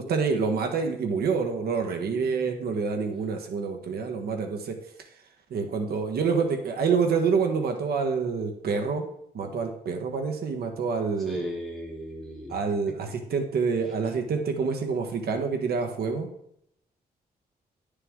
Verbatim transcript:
están ahí, los mata y, y murió, no, no lo revive, no le da ninguna segunda oportunidad, los mata. Entonces, eh, cuando yo lo encontré, ahí lo encontré duro cuando mató al perro, mató al perro parece, y mató al, sí. al asistente de, al asistente como ese como africano que tiraba fuego.